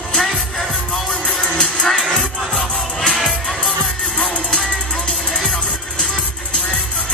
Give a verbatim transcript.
(no speech)